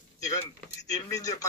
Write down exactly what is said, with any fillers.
이건 인민재판